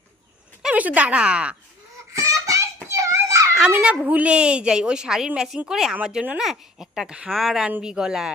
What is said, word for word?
দাঁড়া, আমি না ভুলে যাই, ওই শাড়ির ম্যাচিং করে আমার জন্য না একটা হার আনবি গলার।